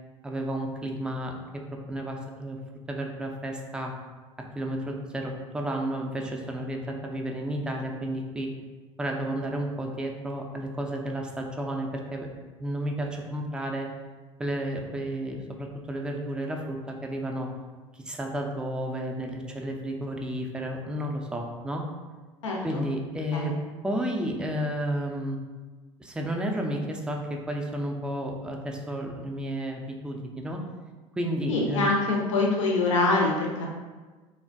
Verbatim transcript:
Aveva un clima che proponeva s uhm, frutta e verdura fresca a chilometro zero tutto l'anno, invece sono rientrata a vivere in Italia, quindi qui ora devo andare un po' dietro alle cose della stagione perché, mhmm, non mi piace comprare quelle quei soprattutto le verdure e la frutta che arrivano chissà da dove, nelle celle frigorifere, non lo so, no, Certo, quindi ehm, certo. poi, ehm, se non erro mi hai chiesto anche quali sono un po' adesso le mie abitudini, no, quindi, Sì, e ehm anche un po' i tuoi orari per cap